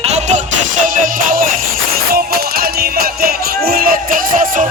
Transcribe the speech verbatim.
아버지 손을 파워 사소모 아님한테 울렸던 서소